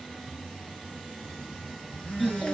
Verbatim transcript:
(no speech)